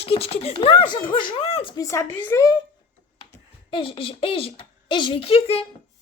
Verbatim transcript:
Non, je te rejoins, mais c'est abusé. Et je, et je, et je vais quitter.